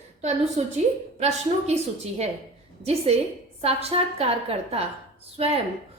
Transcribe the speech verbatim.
तो अनुसूची प्रश्नों की सूची है जिसे साक्षात्कारकर्ता स्वयं